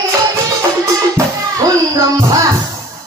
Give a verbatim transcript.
(no speech)